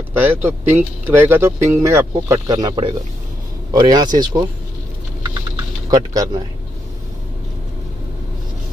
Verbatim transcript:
सकता है, तो पिंक रहेगा तो पिंक में आपको कट करना पड़ेगा और यहाँ से इसको कट करना है।